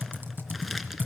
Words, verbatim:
(no speech)